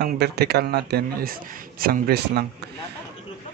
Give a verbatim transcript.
ang vertical natin is isang brace lang.